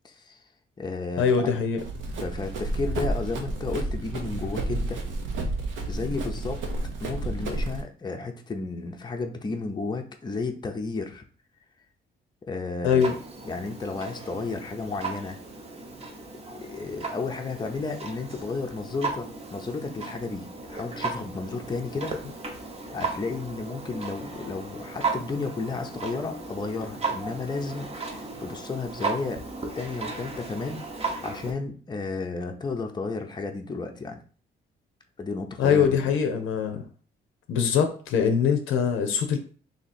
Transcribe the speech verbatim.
آآ ف أيوه دي حقيقة. ف فالتفكير ده آه زي ما أنت قُلت بييجي من جواك أنت، زي بالضبط نقطة نناقشها آآ حتّة إن في حاجات بتيجي من جواك زي التغيير. آآ أيوه. يعني أنت لو عايز تغيّر حاجة معيّنة، آآ أول حاجة هتعملها إن أنت تغيّر نظرتك نظرتك للحاجة دي، حاول تشوفها بمنظور تاني كده، هتلاقي إن ممكن لو لو حتى الدنيا كلّها عايز تغيّرها هتغيّرها، إنّما لازم تبُص لها بزوايا تانية وتالتة كمان عشان آآ تقدر تغيّر الحاجة دي دلوقتي يعني. فدي نقطة قوية أيوه دي جدًا. حقيقة ما بالضبط، لإن أنت صوت ال